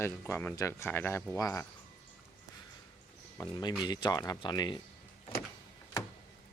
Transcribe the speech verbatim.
จนกว่ามันจะขายได้เพราะว่ามันไม่มีที่จอดนะครับตอนนี้